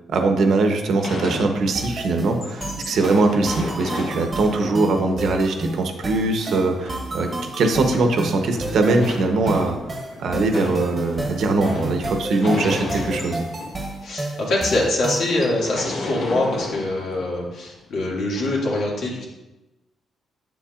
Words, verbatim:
Avant de démarrer justement cet achat impulsif finalement, est-ce que c'est vraiment impulsif ou est-ce que tu attends toujours avant de dire allez je dépense plus euh, euh, Quel sentiment tu ressens? Qu'est-ce qui t'amène finalement à, à aller vers, euh, à dire non, là, il faut absolument que j'achète quelque chose? En fait c'est assez, assez sournois parce que euh, le, le jeu est orienté